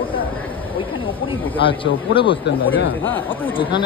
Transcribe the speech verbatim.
ওইখানে ওপরেই বসে। আচ্ছা, ওপরে বসতেন দাদা? হ্যাঁ, অত উঁচু।